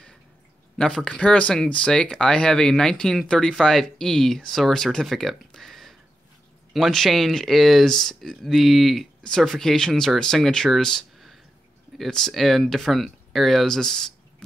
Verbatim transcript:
Now for comparison's sake, I have a nineteen thirty-five E silver certificate. One change is the certifications or signatures. It's in different areas. This